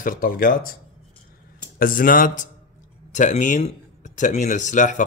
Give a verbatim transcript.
عشر طلقات. الزناد تأمين، التأمين السلاح فقط.